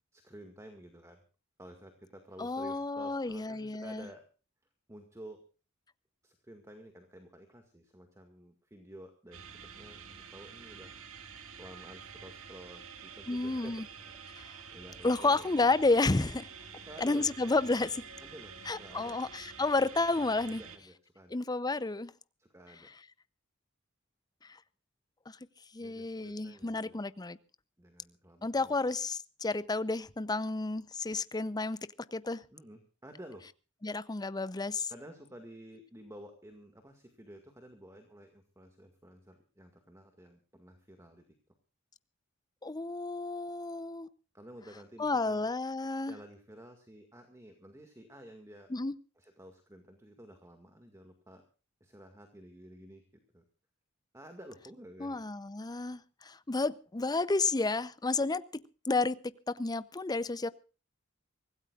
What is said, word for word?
screen time gitu kan. Kalau misalkan kita terlalu sering Oh, iya scroll-scroll kan kita ada iya. muncul screen time ini kan, kayak bukan iklan sih, semacam video dan cepetnya kasih tahu ini udah kelamaan scroll-scroll TikTok gitu. Mmm. Udah Loh kok aku nggak ada ya? Suka ada Kadang loh, suka bablas. ada loh, suka ada. Oh, aku baru tahu malah nih, Ada ada, suka ada. info baru. Suka ada. Oke, Jaga screen time menarik gitu, menarik menarik. dengan Nanti aku kelamaan. harus cari tahu deh tentang si screen time TikTok itu. Mhm, ada loh. Biar aku nggak bablas. Kadang suka di dibawain apa, si video itu kadang dibawain oleh influencer-influencer yang terkenal atau yang pernah viral di TikTok. Oh. Kadang gonta-ganti misalkan Oalah. yang lagi viral si A nih, nanti si A yang dia Mhm. kasih tahu screen time itu, "Kita udah kelamaan nih, jangan lupa istirahat gini gini gini," gitu. Ada loh, kok nggak ada? Oalah, bag bagus ya, maksudnya tik dari TikTok-nya pun dari sosial